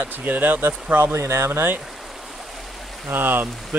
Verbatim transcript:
To get it out, that's probably an ammonite. Um, but